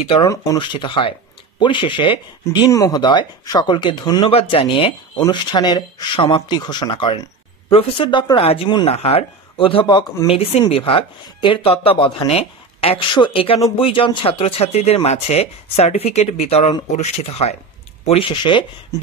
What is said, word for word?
বিতরণ অনুষ্ঠিত হয়। পরিশেষে ডিন মহোদয় সকলকে ধন্যবাদ জানিয়ে অনুষ্ঠানের সমাপ্তি ঘোষণা করেন। প্রফেসর ডক্টর আজিমুন নাহার, অধ্যাপক মেডিসিন বিভাগ এর তত্ত্বাবধানে একশো একানব্বই জন ছাত্রছাত্রীদের মাঝে সার্টিফিকেট বিতরণ অনুষ্ঠিত হয়। পরিশেষে